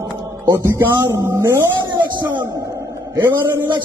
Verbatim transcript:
অধিকার নেওয়ার ইলেকশন, এবারের ইলেকশন।